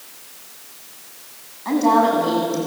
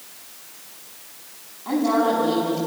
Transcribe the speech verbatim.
Undoubtedly,